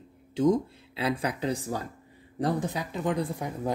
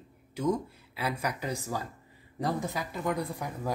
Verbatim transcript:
two and factor is one. Now the factor, what is the factor?